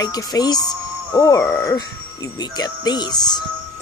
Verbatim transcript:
like your face, or you will get these.